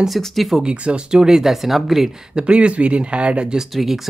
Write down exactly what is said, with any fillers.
and sixty-four gigs of storage. That's an upgrade. The previous variant had just three gigs